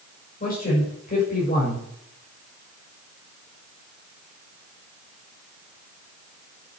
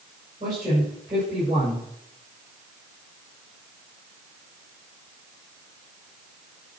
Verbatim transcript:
Question fifty-one.